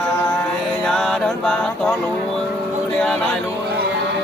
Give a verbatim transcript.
nhà đơn ba to lù lia lại lù